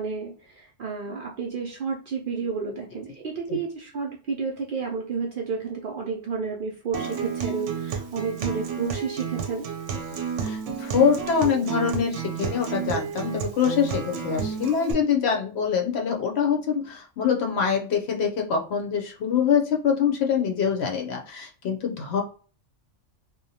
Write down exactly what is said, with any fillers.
মানে আ আপনি যে শর্ট যে ভিডিওগুলো দেখেন, এটা কি জি। এই যে শর্ট ভিডিও থেকে এমন কি হয়েছে যে ওইখান থেকে অনেক ধরনের আপনি ফোর শিখেছেন, অনেক ধরনের ক্রোশে শিখেছেন? ফোরটা অনেক ধরনের শিখিনি, ওটা জানতাম। তবে ক্রোশে শিখেছি। আর সেলাই যদি জান বলেন তাহলে ওটা হচ্ছে মূলত মায়ের দেখে, দেখে কখন যে শুরু হয়েছে প্রথম সেটা নিজেও জানি না। কিন্তু ধ